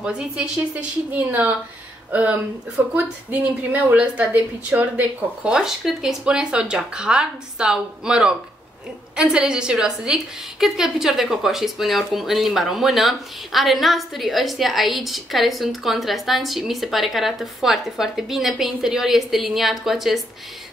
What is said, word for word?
Poziție și este și din um, făcut din imprimeul ăsta de picior de cocoș, cred că îi spune, sau jacquard, sau mă rog, înțelegeți ce vreau să zic? Cred că picior de cocoș îi spune oricum în limba română. Are nasturii ăștia aici care sunt contrastanți și mi se pare că arată foarte, foarte bine. Pe interior este liniat cu acest